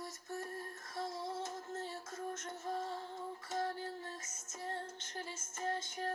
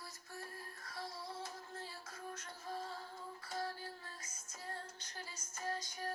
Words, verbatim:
Хоть бы холодные кружева у каменных стен, шелестящие